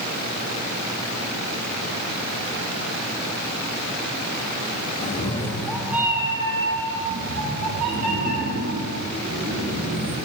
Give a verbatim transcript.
(no speech)